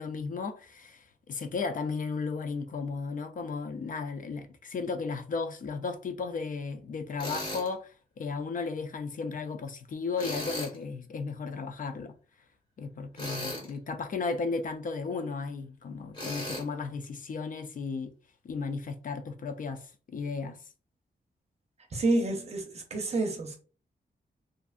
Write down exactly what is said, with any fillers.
mismo, se queda también en un lugar incómodo, ¿no? Como nada, la- siento que las dos, los dos tipos de, de trabajo eh, a uno le dejan siempre algo positivo y algo en lo que es, es mejor trabajarlo. Eh, porque eh, capaz que no depende tanto de uno ahí, como tienes que tomar las decisiones y, y manifestar tus propias ideas. Sí, es, es, es que es eso.